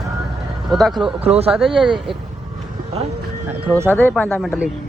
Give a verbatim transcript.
ਉਹਦਾ ਖਲੋ ਖਲੋ ਸਕਦੇ ਜੀ ਇੱਕ ਹਾਂ ਖਲੋ ਸਕਦੇ ਪੰਜ ਦਸ ਮਿੰਟ ਲਈ